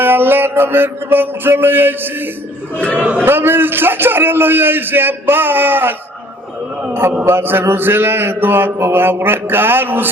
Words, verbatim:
আল্লাহ নবীর বংশ লই আইছি, নবীর চাচারে লই আইছি। আব্বাস আব্বাসের উসিলায় দোয়া করব। আমরা কার